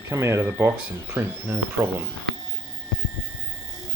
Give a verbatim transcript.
Come out of the box and print, no problem.